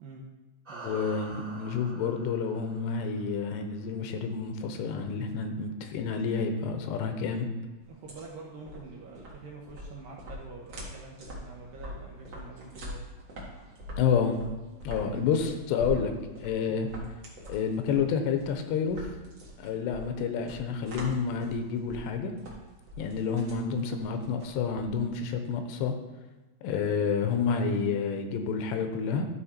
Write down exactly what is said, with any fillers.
مم. ونشوف برضه لو هم هي... هينزلوا مشاريب منفصلة عن اللي احنا متفقين عليها هيبقى أسعارها كام. خد بالك برضه ممكن يبقى الكافيه مفيهوش سماعات حلوة ولا أي كلام كده، احنا لو كده يبقى نجيب سماعتين جداد. اه اه بص اقول لك آه آه، المكان اللي قلت لك عليه بتاع سكايرو، آه لا ما تقلقش، انا اخليهم عادي يجيبوا الحاجه. يعني لو هم عندهم سماعات ناقصه، عندهم شاشات ناقصه، آه هم هيجيبوا الحاجه كلها.